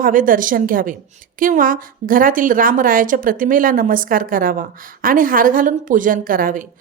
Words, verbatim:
भावे दर्शन घ्यावे किंवा घरातील रामरायाच्या प्रतिमेला नमस्कार करावा आणि हार घालून पूजन करावे.